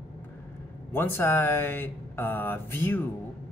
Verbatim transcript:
Once I uh, view